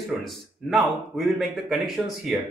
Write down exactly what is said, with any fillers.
Students, now we will make the connections here.